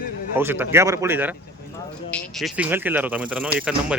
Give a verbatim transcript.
होऊ शकता. घ्या बरं पुढे जरा. एक सिंगल किल्लर होता मित्रांनो, एका नंबर